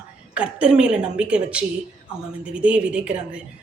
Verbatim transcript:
கர்த்தர் மேலே நம்பிக்கை வச்சு அவங்க இந்த விதையை விதைக்கிறாங்க.